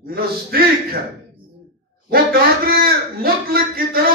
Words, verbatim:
नजदीक है, वो कादरे मुतलक की तरफ